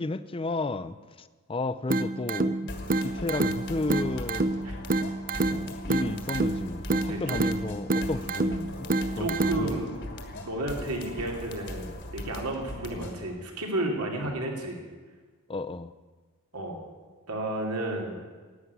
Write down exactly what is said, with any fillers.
긴 했지만 아 그래도 또 디테일하게 그 일이 있었는지 학교 다니면서 어떤 부분이 조금 너네한테 얘기할 때는 얘기 안 하는 부분이 많지. 스킵을 많이 하긴 했지. 어어 어 나는